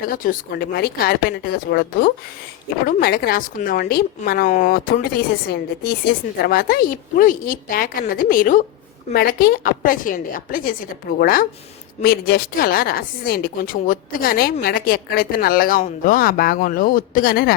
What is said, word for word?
కరెక్ట్గా చూసుకోండి, మరి కారిపోయినట్టుగా చూడొద్దు. ఇప్పుడు మెడకి రాసుకుందామండి. మనం తుండు తీసేసేయండి. తీసేసిన తర్వాత ఇప్పుడు ఈ ప్యాక్ అన్నది మీరు మెడకి అప్లై చేయండి. అప్లై చేసేటప్పుడు కూడా మీరు జస్ట్ అలా రాసేసేయండి. కొంచెం ఒత్తుగానే మెడకి ఎక్కడైతే నల్లగా ఉందో ఆ భాగంలో ఒత్తుగానే